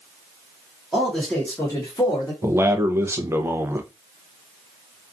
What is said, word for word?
All the states voted for the... The latter listened a moment.